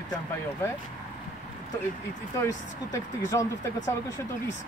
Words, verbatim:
tramwajowe. To, i, I to jest skutek tych rządów tego całego środowiska.